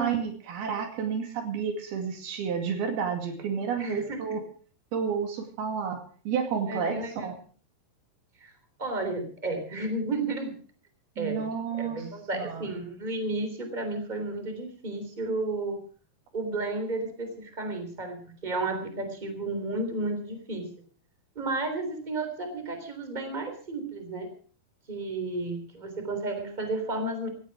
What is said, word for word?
Ai, caraca, eu nem sabia que isso existia, de verdade. Primeira vez que eu, que eu ouço falar. E é É bem complexo? legal. Olha, é. É, é bem complexo. Nossa. Assim, no início, pra mim, foi muito difícil o Blender especificamente, sabe? Porque é um aplicativo muito, muito difícil. Mas existem outros aplicativos bem mais simples, né? Que, que você consegue fazer formas